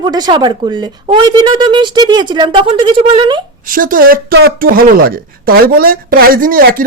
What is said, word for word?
ফুটে সাবার করলে? ওই দিনও তো মিষ্টি দিয়েছিলাম, তখন তো কিছু বলনি। সে তো একটু একটু ভালো লাগে, তাই বলে প্রায় দিনই একই